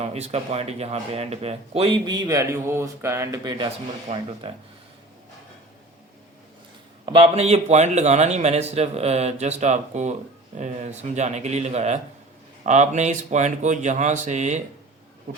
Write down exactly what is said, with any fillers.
इसका पॉइंट यहाँ पे एंड पे है, कोई भी वैल्यू हो उसका एंड पे डेसिमल पॉइंट होता है। अब आपने ये पॉइंट लगाना नहीं, मैंने सिर्फ जस्ट आपको समझाने के लिए लगाया है। आपने इस पॉइंट को यहाँ से